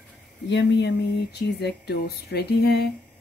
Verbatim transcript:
Yummy yummy चीज़ egg toast ready है।